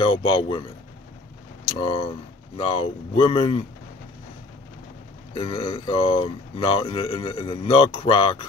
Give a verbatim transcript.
about women. Um, now, women, in the, um, now in the, in the, in the nutcrack